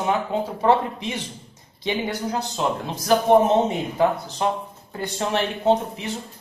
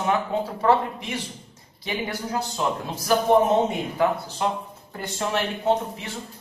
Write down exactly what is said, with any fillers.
contra o próprio piso, que ele mesmo já sobra. Não precisa pôr a mão nele, tá? Você só pressiona ele contra o piso